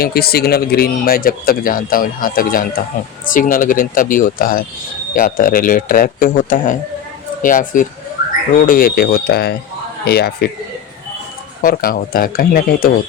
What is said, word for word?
क्योंकि signal green मैं जब तक जानता हूँ, जहाँ तक जानता हूँ, सिग्नल ग्रीन तभी होता है या तो रेलवे ट्रैक पे होता है या फिर रोडवे पे होता है या फिर और कहाँ होता है, कहीं ना कहीं तो होता है।